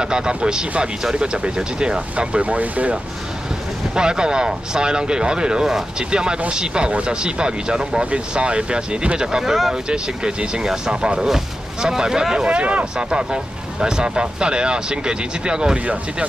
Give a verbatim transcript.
加干贝四百二十，你阁食袂着这点啊？干贝毛烟鸡啊！我来讲哦，三个人加搞买落啊，一点莫讲四百五十、四百二十拢无要紧，三个平时你要食干贝毛烟鸡，先价钱先赢三百落啊，三百块给我就好了，三百块来三百，等下啊，先价钱这点五二啦，这点。